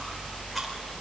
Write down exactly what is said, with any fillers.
(no speech)